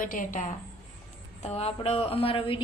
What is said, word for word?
બટેટા. તો આપણો અમારો વિડીયો